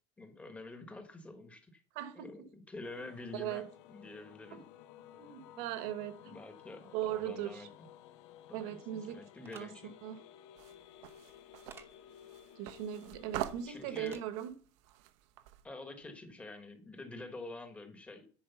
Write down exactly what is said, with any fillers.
Önemli bir katkısı olmuştur. Eee, kelime bilgime Evet. diyebilirim. Ha, evet. Belki oradan Doğrudur. demek daha iyi Evet, müzik seçenekti benim için. aslında düşünebilir Evet, müzik de Çünkü deniyorum. Eee, o da keyifli bir şey yani. Bir de dile dolanan da bir şey.